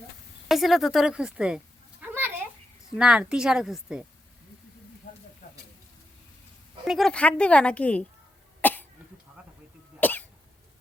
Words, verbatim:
আইছিল তো তোরে খুঁজতে না তিশারে খুঁজতে করে ফাঁক দিবা নাকি